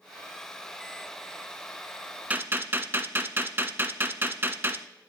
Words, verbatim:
(no speech)